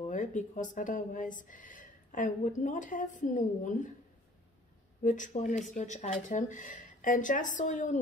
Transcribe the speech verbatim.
because otherwise I would not have known which one is which item. And just so you know,